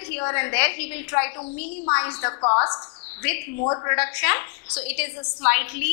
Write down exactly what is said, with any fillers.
here and there, he will try to minimize the cost with more production. So it is a slightly